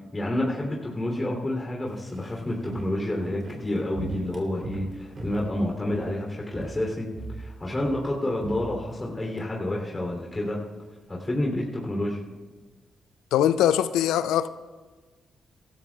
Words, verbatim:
يعني انا بحب التكنولوجيا وكل حاجه، بس بخاف من التكنولوجيا اللي هي كتير قوي دي، اللي هو ايه، اللي انا ابقى معتمد عليها بشكل اساسي، عشان لا قدر الله لو حصل اي حاجه وحشه ولا كده هتفيدني بايه التكنولوجيا. طب انت شفت ايه